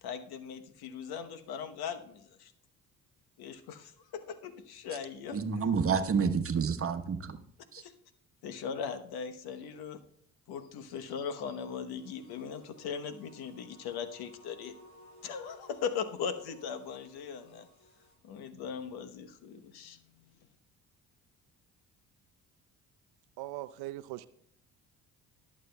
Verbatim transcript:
تگ مهدی فیروزه هم داشت برام قلب میذاشت. بهش گفت شاید من با قطع مهدی فیروزه فرق میکنم. فشار حد اکثری رو برد تو فشار خانوادگی. ببینم تو ترنت میتونی بگی چقدر چک داری بازی تبانجه یا نه. امیدوارم بازی خوبی باشه. آقا خیلی خوش